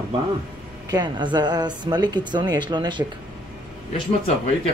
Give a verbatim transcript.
ארבעה? כן, אז השמאלי קיצוני, יש לו נשק. יש מצב, ראיתי